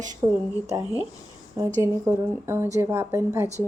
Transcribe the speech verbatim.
करून घेत आहे जेणेकरून जेव्हा आपण भाजी